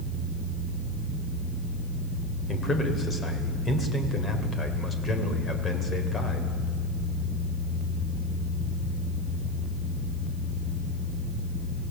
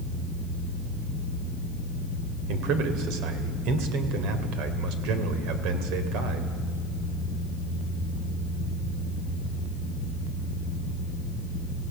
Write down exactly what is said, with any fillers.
In primitive society, instinct and appetite must generally have been safeguarded.